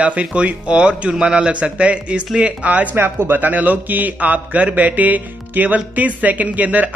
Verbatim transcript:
या फिर कोई और जुर्माना लग सकता है। इसलिए आज मैं आपको बताने वाला हूं कि आप घर बैठे केवल तीस सेकंड के अंदर